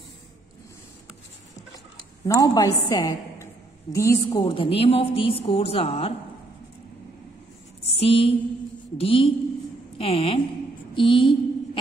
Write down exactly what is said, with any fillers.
Now bisect these chords. The name of these chords are C, D and E.